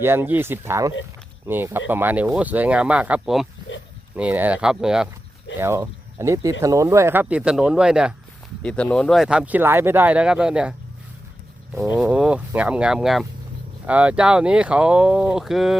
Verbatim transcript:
เย็นยี่สิบถังนี่ครับประมาณนี้โอ้สวยงามมากครับผมนี่นะครับนี่ครับเดี๋ยวอันนี้ติดถนนด้วยครับติดถนนด้วยเนี่ยติดถนนด้วยทำขี้ร้ายไม่ได้นะครับเนี่ยโอ้งามงามงามเอ่อเจ้านี้เขาคือ